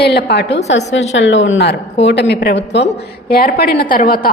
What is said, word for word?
ఏళ్ల పాటు సస్పెన్షన్లో ఉన్నారు. కూటమి ప్రభుత్వం ఏర్పడిన తర్వాత